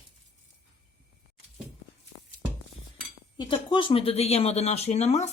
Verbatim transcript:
І також ми додаємо до нашої намазки